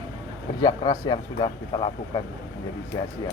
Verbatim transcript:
kerja keras yang sudah kita lakukan menjadi sia-sia.